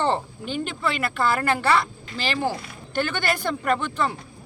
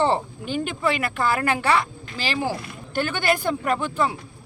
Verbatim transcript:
నిండిపోయిన కారణంగా మేము తెలుగుదేశం ప్రభుత్వం